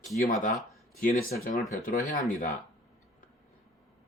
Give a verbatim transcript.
기계마다 디엔에이 설정을 별도로 해야 합니다.